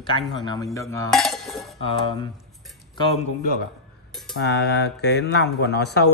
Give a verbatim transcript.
canh hoặc là mình đựng uh, uh, cơm cũng được ạ. Và cái lòng của nó sâu